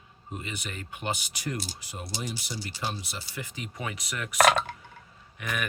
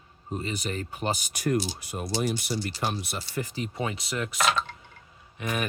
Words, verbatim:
who is a plus two. So Williamson becomes a fifty point six. And